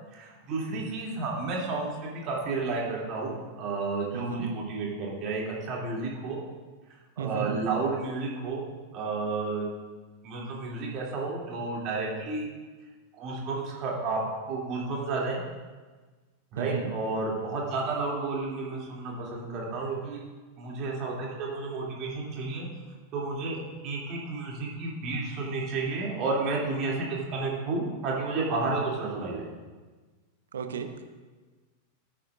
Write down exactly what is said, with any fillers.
दूसरी चीज़ हाँ, मैं सॉन्ग्स पे भी काफ़ी रिलाय करता हूँ अ, जो मुझे मोटिवेट करते हैं। एक अच्छा म्यूज़िक हो हुँ, अ, हुँ। लाउड म्यूज़िक हो अ, मतलब म्यूज़िक ऐसा हो जो डायरेक्टली गूज़बम्प्स ख आपको गूज़बम्प्स आ जाएँ, हुँ, राइट? हुँ। और बहुत ज़्यादा लाउड वॉल्यूम में मैं सुनना पसंद करता हूँ क्योंकि मुझे ऐसा होता है कि जब मुझे मोटिवेशन चाहिए, तो मुझे एक-एक म्यूज़िक की बीट सुननी चाहिए और मैं दुनिया से डिस्कनेक्ट हूँ, ताकि मुझे बाहर का कुछ ना सुनाई दे। ओके।